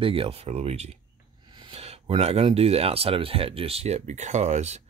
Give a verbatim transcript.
big L for Luigi. We're not going to do the outside of his hat just yet because